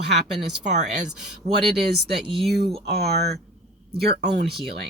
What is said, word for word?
happen as far as what it is that you are, your own healing.